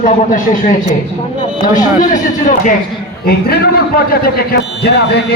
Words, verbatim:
শেষ হয়েছে তবে সুযোগ এসেছিল যে এই তৃণমূল পর্যায় থেকে যারা